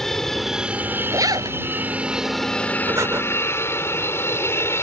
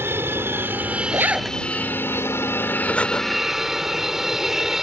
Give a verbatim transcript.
(no speech)